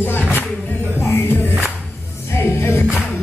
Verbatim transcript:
Hey, every time.